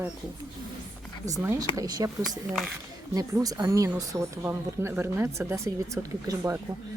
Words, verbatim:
Знижка і ще плюс, не плюс, а мінус, от вам вернеться десять відсотків кешбеку.